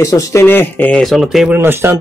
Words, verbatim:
そしてね、えー、そのテーブルの下の